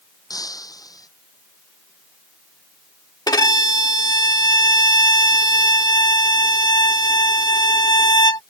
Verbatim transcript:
(no speech)